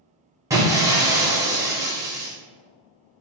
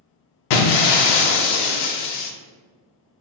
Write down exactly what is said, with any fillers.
(no speech)